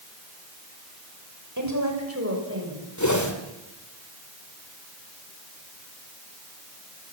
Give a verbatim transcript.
Intellectual thing.